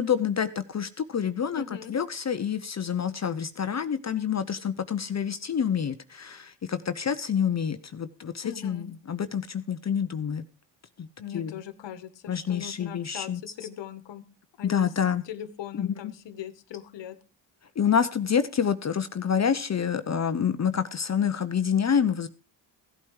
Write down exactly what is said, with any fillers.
Удобно дать такую штуку, ребенок Мгм. отвлекся и все, замолчал в ресторане там ему, а то, что он потом себя вести не умеет и как-то общаться не умеет, вот, вот с Мгм. этим, об этом почему-то никто не думает. Тут Мне такие тоже кажется, что важнейшие нужно вещи. общаться с ребенком, а не Да, с да. телефоном там Мгм. сидеть с трех лет. И у нас тут детки вот русскоговорящие, а, м, мы как-то все равно их объединяем. И вот